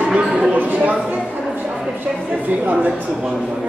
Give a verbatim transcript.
Wir fingen an wegzuräumen.